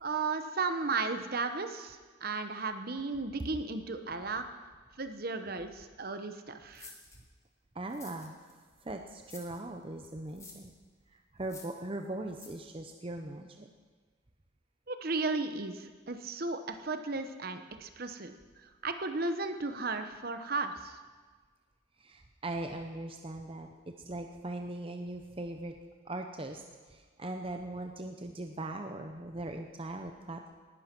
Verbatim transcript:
Uh, some Miles Davis and have been digging into Ella Fitzgerald's early stuff. Ella Fitzgerald is amazing. Her, vo- her voice is just pure magic. It really is. It's so effortless and expressive. I could listen to her for hours. I understand that. It's like finding a new favorite artist and then wanting to devour their entire catalog.